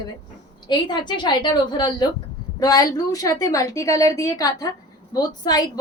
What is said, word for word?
এই থাকছে শাড়িটার ওভারঅল লুক, রয়্যাল ব্লুর সাথে মাল্টি কালার দিয়ে কাঁথা, বোথ সাইড